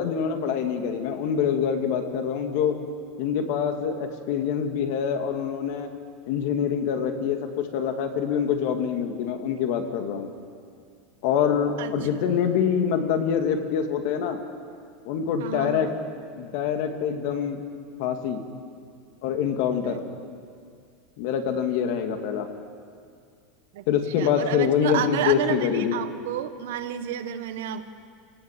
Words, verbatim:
जिन्होंने पढ़ाई नहीं करी, मैं उन बेरोजगार की बात कर रहा हूँ जो जिनके पास एक्सपीरियंस भी है और उन्होंने इंजीनियरिंग कर रखी है, सब कुछ कर रखा है, फिर भी उनको जॉब नहीं मिलती, मैं उनकी बात कर रहा हूँ। और और अच्छा। जितने भी मतलब ये रेप केस होते हैं ना, उनको हाँ हाँ। डायरेक्ट डायरेक्ट एकदम फांसी और इनकाउंटर, मेरा कदम ये रहेगा पहला। फिर उसके अच्छा, बाद और फिर अब वही तो अपनी अगर अगर देश की मैंने करेगी। आपको मान लीजिए अगर मैंने आप